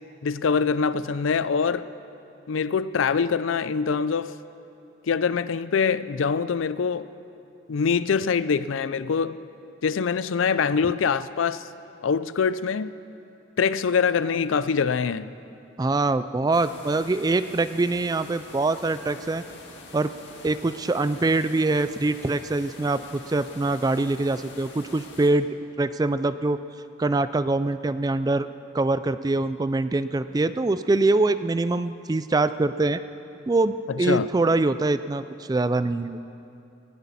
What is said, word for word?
Discover करना पसंद है और मेरे को ट्रैवल करना इन टर्म्स ऑफ कि अगर मैं कहीं पे जाऊं तो मेरे को नेचर साइड देखना है। मेरे को जैसे मैंने सुना है बैंगलोर के आसपास आउटस्कर्ट्स में ट्रैक्स वगैरह करने की काफ़ी जगहें हैं। हाँ बहुत, मतलब कि एक ट्रैक भी नहीं, यहाँ पे बहुत सारे ट्रैक्स हैं और एक कुछ अनपेड भी है, फ्री ट्रैक्स है जिसमें आप खुद से अपना गाड़ी लेके जा सकते हो। कुछ कुछ पेड ट्रैक्स है, मतलब जो कर्नाटका गवर्नमेंट ने अपने अंडर कवर करती है, उनको मेंटेन करती है, तो उसके लिए वो एक मिनिमम फीस चार्ज करते हैं। वो अच्छा। थोड़ा ही होता है, इतना कुछ ज़्यादा नहीं है।